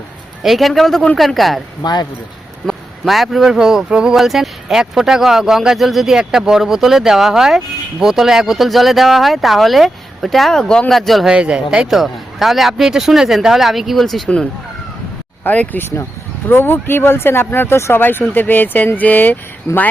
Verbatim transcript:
এইখানকার বলতে কোনখানকার? মায়াপুরের। মায়াপুরের প্রভু বলছেন এক ফোঁটা গঙ্গা জল যদি একটা বড় বোতলে দেওয়া হয়, বোতলে এক বোতল জলে দেওয়া হয়, তাহলে ওটা গঙ্গার জল হয়ে যায়, তাই তো? তাহলে আপনি এটা শুনেছেন, তাহলে আমি কি বলছি শুনুন। হরে কৃষ্ণ। প্রভু কি বলছেন আপনারা তো সবাই শুনতে পেয়েছেন যে